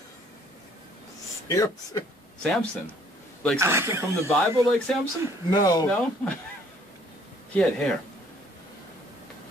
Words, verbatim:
Samson. Samson? Like Samson from the Bible, like Samson? No. No? He had hair.